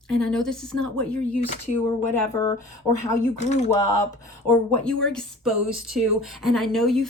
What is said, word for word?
And I know this is not what you're used to or whatever, or how you grew up or what you were exposed to. And I know you